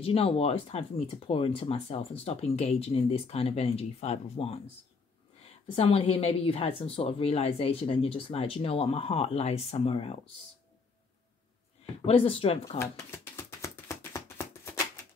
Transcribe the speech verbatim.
You know what? It's time for me to pour into myself and stop engaging in this kind of energy. Five of Wands. For someone here, maybe you've had some sort of realization and you're just like, you know what? My heart lies somewhere else. What is the Strength card?